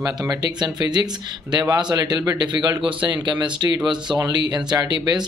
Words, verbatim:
mathematics and physics. They have asked a little bit difficult question. In chemistry it was only N C E R T based.